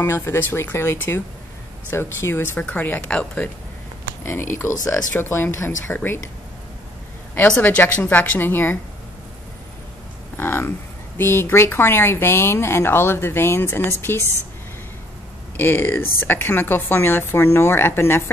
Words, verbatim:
formula for this really clearly too. So Q is for cardiac output, and it equals uh, stroke volume times heart rate. I also have ejection fraction in here. Um, the great coronary vein and all of the veins in this piece is a chemical formula for norepinephrine.